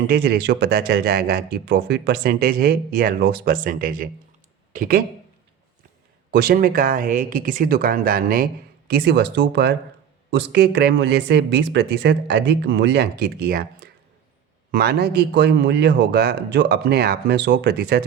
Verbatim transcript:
Percentage ratio पता चल जाएगा कि प्रॉफिट परसेंटेज है या लॉस परसेंटेज है। ठीक है। क्वेश्चन में कहा है कि किसी दुकानदार ने किसी वस्तु पर उसके क्रय मूल्य से बीस प्रतिशत अधिक मूल्य अंकित किया। माना कि कोई मूल्य होगा जो अपने आप में सौ प्रतिशत